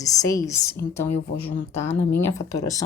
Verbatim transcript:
seis, então eu vou juntar na minha fatoração